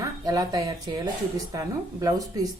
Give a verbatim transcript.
ఎలా తయారు చేయాలో చూపిస్తాను. Blouse piece